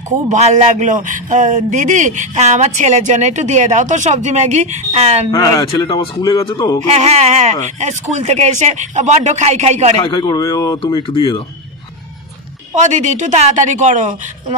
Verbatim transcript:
খুব ভাল লাগলো দিদি আমার ছেলের জন্য একটু দিয়ে দাও তো সবজি ম্যাগি ছেলেটা আমার স্কুলে গেছে তো হ্যাঁ হ্যাঁ স্কুল থেকে এসে বড্ড খাই খাই করে খাই খাই করবে ও তুমি একটু দিয়ে দাও ও দিদি একটু তাড়াতাড়ি করো